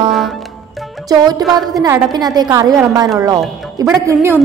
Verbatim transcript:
ചോറ്റുപാത്രത്തിന്റെ അടപ്പിനകത്തെ കറി വിളമ്പാനുള്ളോ? ഇവിടെ കിണ്ണി